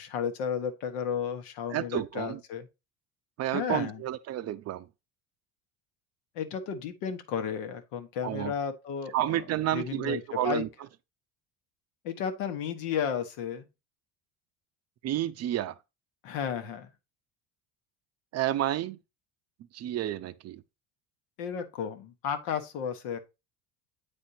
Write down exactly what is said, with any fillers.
সাড়ে চার হাজার টাকারও Xiaomi এত র একটা কম? আছে। ভাই আমি হ্যাঁ। পঞ্চাশ হাজার টাকা দেখলাম। এটা তো ডিপেন্ড করে। এখন ও ক্যামেরা তো আ Xiaomi টার নাম কি বিভিন্ন ভাই একটু বলবেন বাইক তো? এটা আপনার Mijia আছে। Mijia? হ্যাঁ, হ্যাঁ। এম-আই-জি-এ নাকি? এরকম। Akash ও আছে।